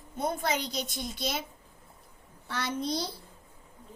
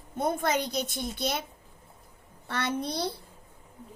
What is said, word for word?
मूंगफली के छिलके, पानी